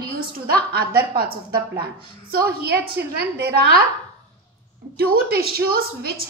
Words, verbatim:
used to the other parts of the plant. So here children, there are two tissues which